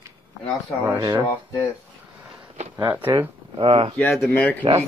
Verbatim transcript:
And also I want to show off this. That too? Uh, yeah, the American Eagle.